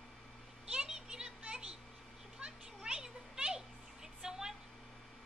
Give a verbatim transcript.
Andy beat up Betty. He punched him right in the face. You hit someone?